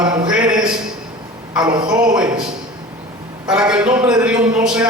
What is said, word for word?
a las mujeres, a los jóvenes, para que el nombre de Dios no sea